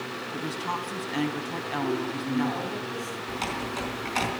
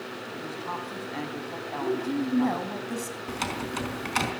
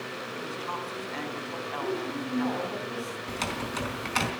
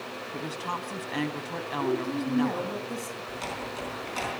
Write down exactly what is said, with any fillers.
It was Thompson's angle toward Ellen was not.